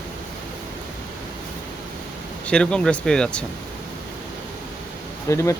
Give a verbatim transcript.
সেরকম ড্রেস পেয়ে যাচ্ছেন। রেডিমেড